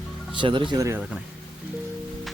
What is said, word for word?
ചെതറി ചെതറി കിടക്കണേ.